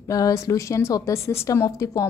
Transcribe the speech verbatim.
uh, solutions of the system of the form